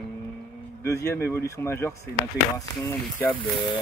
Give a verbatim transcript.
Deuxième évolution majeure, c'est l'intégration des câbles